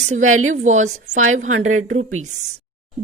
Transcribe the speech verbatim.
Its value was five hundred rupees.